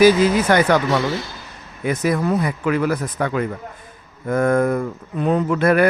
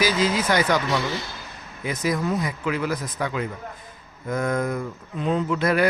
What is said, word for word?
যি যি চাইছা তোমালোকে এছেসমূহ হেক কৰিবলৈ চেষ্টা কৰিবা মোৰ বোধেৰে